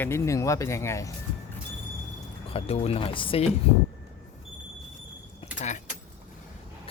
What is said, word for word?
กันนิดนึงว่าเป็นยังไงขอดูหน่อยสิค่ะ